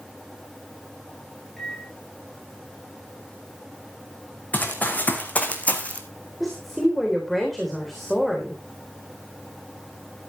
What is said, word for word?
Just see where your branches are soaring.